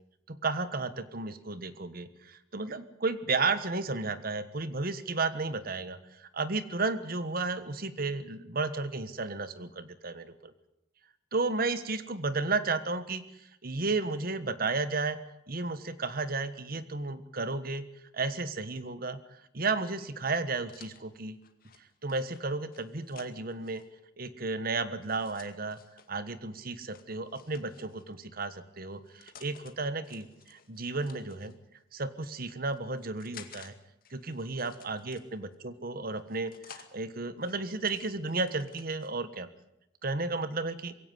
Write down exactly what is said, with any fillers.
तो कहाँ-कहाँ तक तुम इसको देखोगे? तो मतलब कोई प्यार से नहीं समझाता है, पूरी भविष्य की बात नहीं बताएगा। अभी तुरंत जो हुआ है उसी पे बढ़-चढ़ के हिस्सा लेना शुरू कर देता है मेरे ऊपर। तो मैं इस चीज़ को बदलना चाहता हूँ कि ये मुझे बताया जाए, ये मुझसे कहा जाए कि ये तुम करोगे, ऐसे सही होगा या मुझे सिखाया जाए उस चीज़ को कि तुम ऐसे करोगे तब भी तुम्हारे जीवन में एक नया बदलाव आएगा, आगे तुम सीख सकते हो, अपने बच्चों को तुम सिखा सकते हो। एक होता है ना कि जीवन में जो है सब कुछ सीखना बहुत ज़रूरी होता है, क्योंकि वही आप आगे अपने बच्चों को और अपने एक मतलब इसी तरीके से दुनिया चलती है और क्या। कहने का मतलब है कि